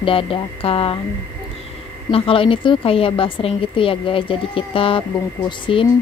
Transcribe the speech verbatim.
dadakan. Nah kalau ini tuh kayak basreng gitu ya guys, jadi kita bungkusin